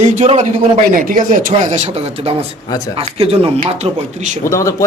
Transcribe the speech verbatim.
এই জোড়াটা যদি কোনো পাই না, ঠিক আছে, ছয় হাজার সাত হাজার দাম আছে। আচ্ছা, আজকের জন্য মাত্র পঁয়ত্রিশশো।